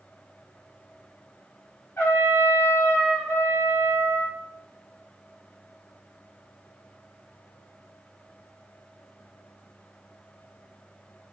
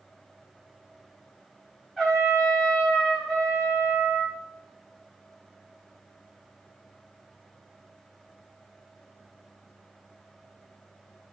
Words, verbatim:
(no speech)